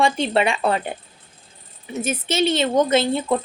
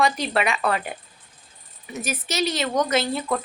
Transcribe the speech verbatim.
बहुत ही बड़ा ऑर्डर, जिसके लिए वो गई हैं